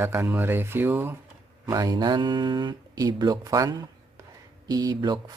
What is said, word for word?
akan mereview mainan iBlock Fun iBlock